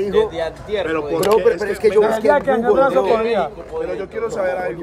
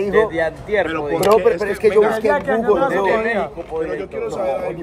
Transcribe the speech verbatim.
Dijo, pero, pero, pero es que yo busqué en Google, bro. Pero yo quiero saber algo.